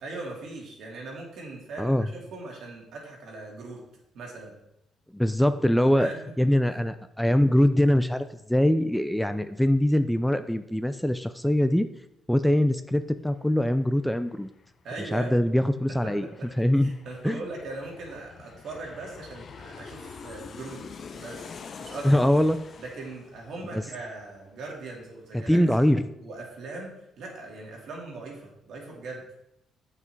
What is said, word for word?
ايوه مفيش، يعني انا ممكن فاهم اه اشوفهم عشان اضحك على جروت مثلا. بالظبط، اللي هو فاهم. يا ابني انا انا ايام جرود دي انا مش عارف ازاي يعني فين ديزل بيمر... بي... بيمثل الشخصيه دي، وهو تاني السكريبت بتاعه كله ايام جروت ايام جروت. مش عارف ده ايوه. بياخد فلوس على ايه فاهم. انا بقول لك انا ممكن اتفرج بس عشان اشوف جروت بس، مش اه اكتر. والله. لكن هم بس كجارديانز اوف ذا كتيم جالاكسي ضعيف. وافلام، لا يعني افلامهم ضعيفه ضعيفه بجد.